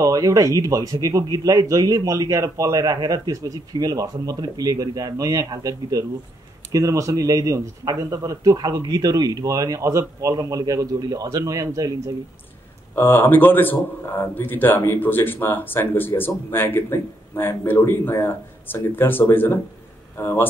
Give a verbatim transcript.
एउटा हिट भइसकेको गीतलाई जहिले मल्लिका र पललाई राखेर त्यसपछि फिमेल भर्सन मात्रै प्ले गरिरहेको नयाँ खालका गीतहरू केन्द्र मसँग ल्याइदियो हुन्छ लाग्दैन तपाईँलाई त्यो खालको गीतहरू हिट भयो भने अझ पल र मल्लिकाको जोडीले अझ नयाँ उचाइ लिन्छ कि हामी गर्दैछौँ दुई तिनवटा हामी प्रोजेक्ट्समा साइन गरिसकेका छौँ नयाँ गीत नै नयाँ मेलोडी नयाँ सङ्गीतकार सबैजना